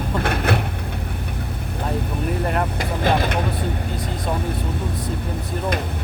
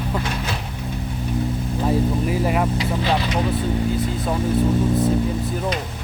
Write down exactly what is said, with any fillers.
ไล่ตรงนี้เลยครับสำหรับ Kawasaki พี ซี สองหนึ่งศูนย์ รุ่น ซี พี เอ็ม Zero